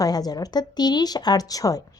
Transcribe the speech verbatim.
ছয় হাজার, অর্থাৎ তিরিশ আর ছয়